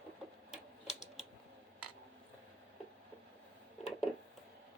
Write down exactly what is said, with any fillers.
(no speech)